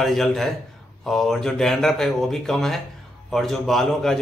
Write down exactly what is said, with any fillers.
result है और जो डैंड्रफ है वो भी कम है और जो बालों का